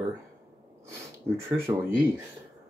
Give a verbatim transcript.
nutritional yeast.